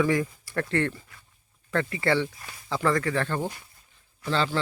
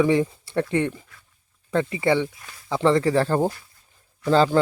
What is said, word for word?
আমি একটি প্র্যাকটিক্যাল আপনাদেরকে দেখাবো, মানে আপনার